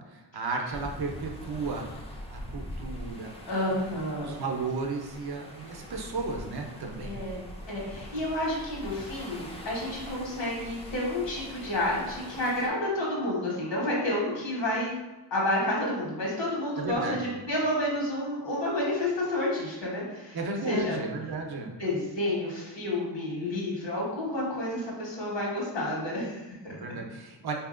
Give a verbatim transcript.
A arte, ela perpetua a cultura, uhum. os valores e, a, e as pessoas, né, também. É, é. E eu acho que, no fim, a gente consegue ter um tipo de arte que agrada todo mundo, assim, não vai ter um que vai abarcar todo mundo, mas todo mundo É gosta de verdade. pelo menos um uma manifestação artística, né. É Seja verdade, é verdade. desenho, filme, livro, alguma coisa essa pessoa vai gostar, né. É verdade. Olha